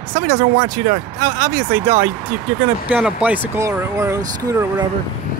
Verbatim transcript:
Somebody doesn't want you to, obviously, duh, you're gonna be on a bicycle or, or a scooter or whatever.